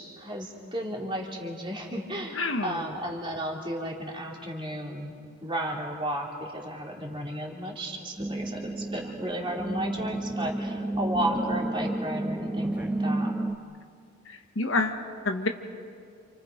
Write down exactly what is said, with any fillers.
has been life-changing. Um, Mm. and then I'll do, like, an afternoon run or walk because I haven't been running as much just 'cause, like I said, it's been really hard on my joints, but a walk or a bike ride or anything like Okay. that. You are